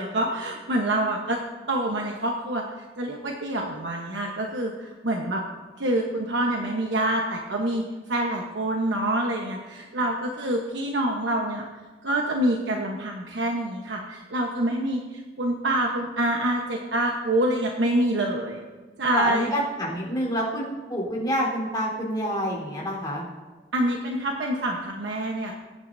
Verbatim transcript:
แล้วก็เหมือนเราอะก็โตมาในครอบครัวจะเรียกว่าเดี่ยวไหมอะก็คือเหมือนแบบคือคุณพ่อเนี่ยไม่มีญาติแต่ก็มีแฟนหลายคนเนาะอะไรอย่างเงี้ยเราก็คือพี่น้องเราเนี่ยก็จะมีกันลำพังแค่นี้ค่ะเราคือไม่มีคุณป้าคุณอาอาเจ็กอากูอะไรอย่างเงี้ยไม่มีเลยใช่ เอ่ออันนี้ก็ถามนิดหนึ่งแล้วคุณปู่คุณย่าคุณตาคุณยายอย่างเงี้ยล่ะคะอันนี้เป็นถ้าเป็นฝั่งทางแม่เนี่ย